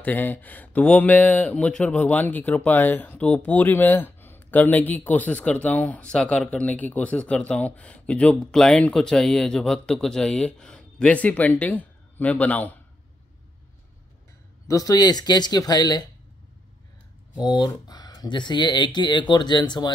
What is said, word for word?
हैं, तो वो मैं मुझ पर भगवान की कृपा है तो वो पूरी मैं करने की कोशिश करता हूँ, साकार करने की कोशिश करता हूँ कि जो क्लाइंट को चाहिए, जो भक्त को चाहिए वैसी पेंटिंग मैं बनाऊँ। दोस्तों ये स्केच की फाइल है और जैसे ये एक ही एक और जैन समाज